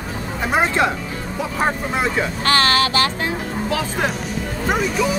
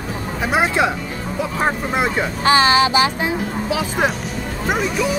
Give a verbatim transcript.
America. What part of America? Uh, Boston. Boston. Very good.